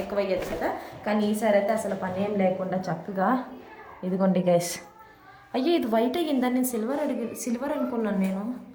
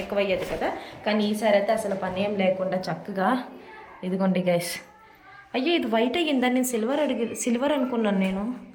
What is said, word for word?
ఎక్కువ అయ్యేది కదా, కానీ ఈసారి అయితే అసలు పని ఏం లేకుండా చక్కగా ఇదిగోండి గైస్. అయ్యో ఇది వైట్ అయ్యిందని నేను సిల్వర్ అడిగి సిల్వర్ అనుకున్నాను నేను.